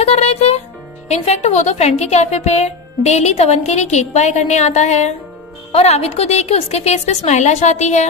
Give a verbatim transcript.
कर रहे थे। इनफैक्ट वो तो फ्रेंड के कैफे पे डेली तवन के लिए केक बाय करने आता है और आबिद को देख के उसके फेस पे स्माइल आ जाती है।